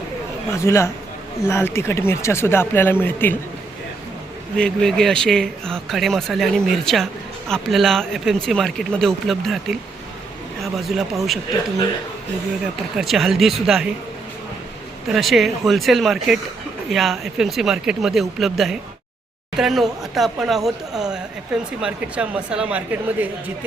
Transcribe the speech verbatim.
बाजूला लाल तिखट मिरच्यासुद्धा आपल्याला मिळतील. वेगवेगळे असे खडे मसाले आणि मिरच्या आपल्याला एफ एम सी मार्केटमध्ये उपलब्ध राहतील. या बाजूला पाहू शकता तुम्ही वेगवेगळ्या प्रकारची हळदीसुद्धा आहे. तर असे होलसेल मार्केट या एफ एम सी मार्केटमध्ये उपलब्ध आहे. मित्रांनो, आता आपण आहोत एफ एम सी मार्केटच्या मसाला मार्केटमध्ये, जिथे